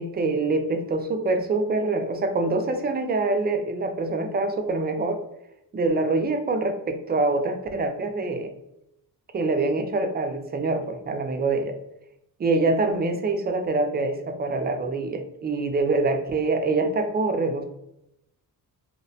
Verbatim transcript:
Este, le prestó súper, súper, o sea, con dos sesiones ya él le- la persona estaba súper mejor de la rodilla con respecto a otras terapias de, que le habían hecho al, al señor, pues, al amigo de ella. Y ella también se hizo la terapia esa para la rodilla. Y de verdad que ella hasta corre, ¿no?